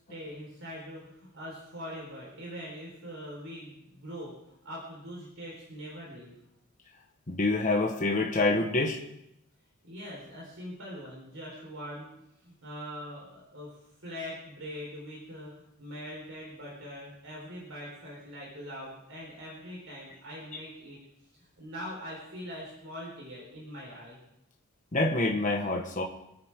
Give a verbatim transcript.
stay inside us forever, even if uh, we grow up, those dates never leave. Do you have a favorite childhood dish? Yes, a simple one, just warm uh, a flat bread with uh, melted butter. Every bite felt like love, and every time I make it, now I feel a small tear in my eye. That made my heart soft.